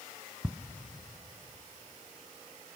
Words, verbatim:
(no speech)